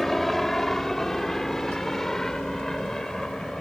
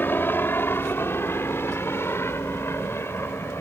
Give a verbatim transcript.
(no speech)